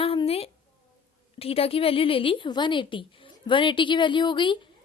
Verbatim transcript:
हमने थीटा की वैल्यू ले ली वन एटी, वन एटी की वैल्यू हो गई